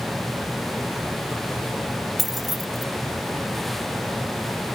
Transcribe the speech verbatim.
(no speech)